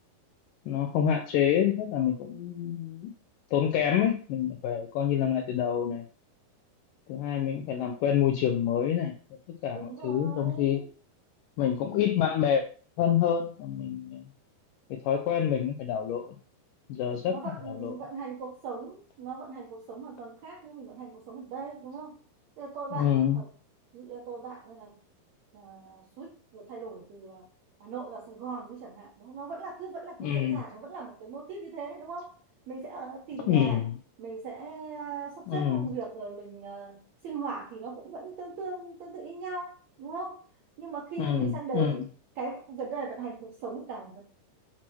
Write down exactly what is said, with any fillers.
nó không hạn chế, tức là mình cũng tốn kém ấy. Mình phải coi như làm lại từ đầu này. Thứ hai mình cũng phải làm quen môi trường mới này, tất cả mọi thứ, trong khi mình cũng ít bạn bè thân hơn, mình cái thói quen mình cũng phải đảo lộn, giờ giấc phải đảo lộn. Vận hành cuộc sống, nó vận hành cuộc sống hoàn toàn khác nhưng mình vận hành cuộc sống ở đây, đúng không? Thế tôi bạn, ví dụ tôi bạn là uh, switch rồi thay đổi từ Hà Nội vào Sài Gòn như chẳng hạn, nó vẫn là cứ vẫn là cái đơn giản, nó vẫn là một cái mô típ như thế, đúng không? Mình sẽ ở tìm nhà, ừ. mình sẽ sắp xếp công ừ. việc rồi mình uh, sinh hoạt thì nó cũng vẫn tương tương tương tự như nhau, đúng không? Nhưng mà khi ừ. mình sang đời ừ. cái vấn đề vận hành cuộc sống cả